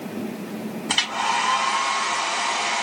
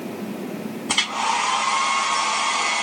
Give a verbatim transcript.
(no speech)